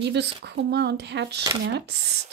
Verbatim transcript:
Liebeskummer und Herzschmerz.